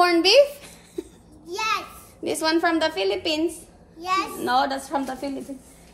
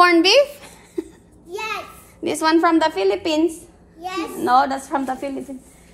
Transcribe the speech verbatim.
Corned beef? Yes. This one from the Philippines? Yes. No, that's from the Philippines.